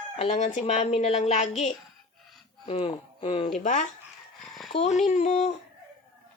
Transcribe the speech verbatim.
Alangan si mami na lang lagi. Hmm, hmm, di ba? Kunin mo.